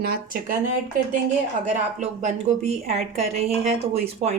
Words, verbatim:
ना chicken add कर देंगे। अगर आप लोग बंद गोभी ऐड कर रहे हैं तो वो इस पॉइंट